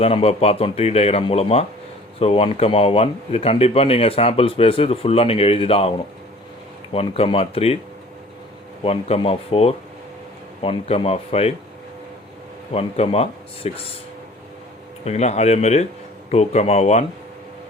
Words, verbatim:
தான் நம்ம பார்த்தோம் ட்ரீ டயக்ராம் மூலமாக. ஸோ ஒன் கமா ஒன் இது கண்டிப்பாக நீங்கள் சாம்பிள் ஸ்பேஸு இது ஃபுல்லாக நீங்கள் எழுதி தான் ஆகணும். One comma three, one comma four, one comma five, one comma six, ஓகேங்களா. அதேமாதிரி டூ கமா ஒன்,